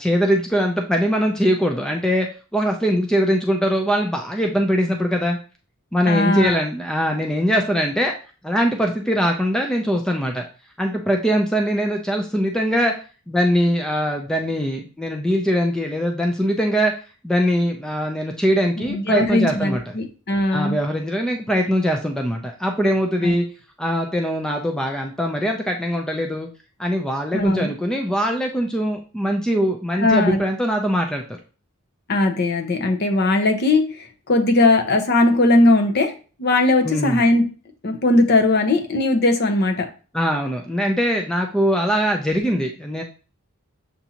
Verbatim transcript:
చేదరించుకునేంత పని మనం చేయకూడదు. అంటే ఒకరసలు ఎందుకు చేదరించుకుంటారు? వాళ్ళని బాగా ఇబ్బంది పెట్టేసినప్పుడు కదా! మనం ఏం ఆ! చేయాలంటే ఆ! నేనేం చేస్తానంటే, అలాంటి పరిస్థితి రాకుండా నేను చూస్తానన్నమాట. అంటే ప్రతి అంశాన్ని నేను చాలా సున్నితంగా దాన్ని ఆహ్, దాన్ని నేను డీల్ చేయడానికి లేదా దాన్ని సున్నితంగా దాన్ని ఆహ్, నేను చేయడానికి ప్రయత్నం చేస్తానన్నమాట. వ్యవహరించడానికి. ఆ! ఆ! వ్యవహరించడానికి నేను ప్రయత్నం చేస్తుంటానన్నమాట. అప్పుడేమవుతది ఆ! ఆహ్, తిను నాతో బాగా అంత మరీ అంత కఠినంగా ఉండలేదు అని వాళ్ళే కొంచెం ఆ! అనుకుని, వాళ్ళే కొంచెం మంచి ఉ మంచి ఆ! అభిప్రాయంతో నాతో మాట్లాడతారు. అదే. అదే. అంటే వాళ్ళకి కొద్దిగా ఆహ్, సానుకూలంగా ఉంటే వాళ్ళే వచ్చి హ్మ్. సహాయం పొందుతారు అని నీ ఉద్దేశం అన్నమాట. ఆ! అవును. నే అంటే నాకు అలా జరిగింది. నే